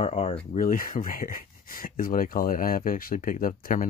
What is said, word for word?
R R, really rare is what I call it. I have actually picked up Terminator